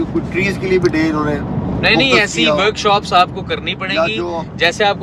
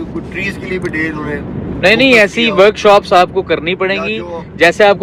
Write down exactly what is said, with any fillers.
कुछ ट्रीज के लिए भी ढेर हो रहे हैं। नहीं नहीं, ऐसी वर्कशॉप्स आपको करनी पड़ेगी, जैसे आपको